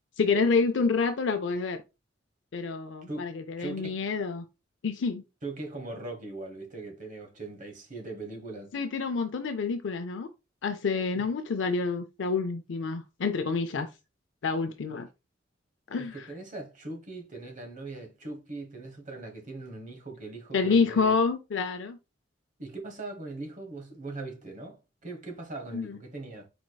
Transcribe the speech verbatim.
Si quieres reírte un rato, la puedes ver, pero para Chu- que te dé Chucky, miedo. Chucky es como Rocky igual, viste que tiene ochenta y siete películas. Sí, tiene un montón de películas, ¿no? Hace no mucho salió la última, entre comillas, la última. Es que tenés a Chucky, tenés la novia de Chucky, tenés otra en la que tienen un hijo que el hijo El creo que es de... hijo, claro. ¿Y qué pasaba con el hijo? Vos, vos la viste, ¿no? ¿Qué, qué pasaba con el hijo? Mm. ¿Qué tenía?